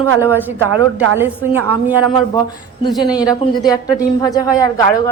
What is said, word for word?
ভালোবাসি। গাঢ় ডালের সঙ্গে আমি আর আমার বর দুজনে এরকম যদি একটা ডিম ভাজা হয় আর গাঢ়